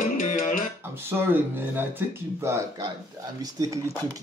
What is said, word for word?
I'm sorry, man. I take you back. I, I mistakenly took you.